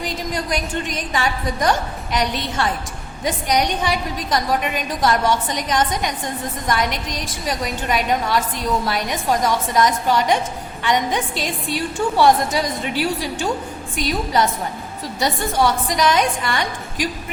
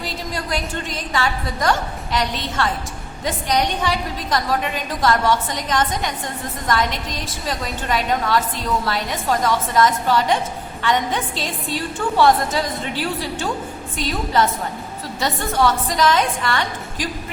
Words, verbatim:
medium we are going to react that with the aldehyde. This aldehyde will be converted into carboxylic acid, and since this is ionic reaction, we are going to write down R C O minus for the oxidized product, and in this case C U two positive is reduced into C U plus one. So this is oxidized and cupric